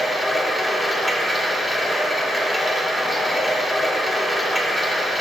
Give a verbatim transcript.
(no speech)